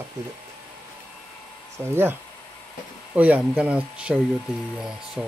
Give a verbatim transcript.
with it. So yeah. Oh yeah, I'm gonna show you the uh, saw.